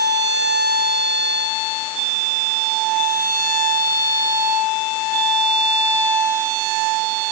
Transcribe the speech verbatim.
(no speech)